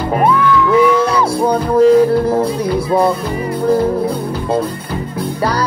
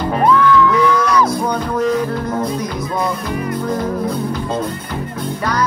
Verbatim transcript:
Well, that's one way to lose these walking blues.